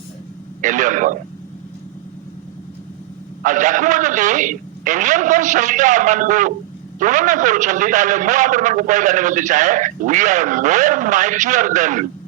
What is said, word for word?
alien କର ଆଉ ଯାକୁ ଯଦି ଏଲିୟନ କର ସହିତ ଆମକୁ ତୁଳନା କରୁଛନ୍ତି ତାହେଲେ ମୁଁ ଆପଣଙ୍କୁ କହିବା ନିମନ୍ତେ ଚାହେଁ we are more mightier than